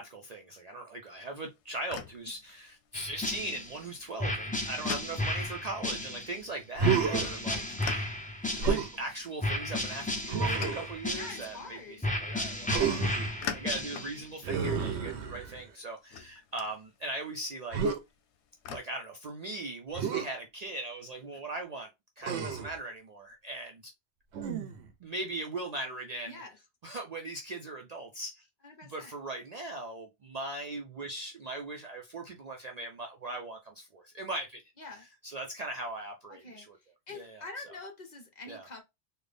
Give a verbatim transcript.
practical things. Like I don't like I have a child who's fifteen and one who's twelve, and I don't have enough money for college, and like things like that. that are, like, like actual things I'm gonna have to do for a couple of years that make me think like, all right, well, you gotta do the reasonable thing here. You gotta do the right thing. So, um, and I always see like, like I don't know. For me, once we had a kid, I was like, well, what I want kind of doesn't matter anymore, and maybe it will matter again yes. when these kids are adults. one hundred percent. But for right now, my wish, my wish, I have four people in my family, and my, what I want comes forth, in my opinion. Yeah. So that's kind of how I operate okay. in short term. Yeah, yeah, I don't so. know if this is any yeah. com-